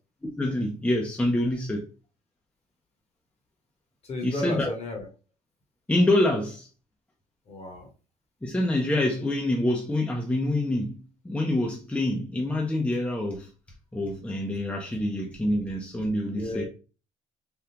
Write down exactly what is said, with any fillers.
Recently, yes, Sunday Oli said. So it's He said dollars that or naira. in dollars, Wow. he said Nigeria is owing him, was owing, has been owing him when he was playing. Imagine the era of of and then Rashidi Yekini, then Sunday Oli Yeah. said.